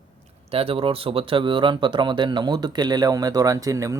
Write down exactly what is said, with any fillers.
त्याचबरोबर सोबतच्या विवरणपत्रामध्ये नमूद केलेल्या उमेदवारांची नेमणूक